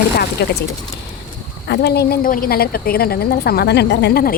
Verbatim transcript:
വേണ്ടി പ്രാർത്ഥിക്കുകയൊക്കെ ചെയ്തു. അതുമല്ല ഇന്ന് എന്തോ എനിക്ക് നല്ലൊരു പ്രത്യേകത ഉണ്ടായിരുന്നു, നല്ല സമാധാനം ഉണ്ടായിരുന്നു. എന്താണെന്നറിയാം,